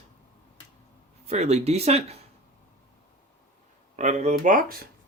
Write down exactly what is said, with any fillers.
fairly decent. Right out of the box.